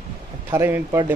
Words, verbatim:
अठारह M M पर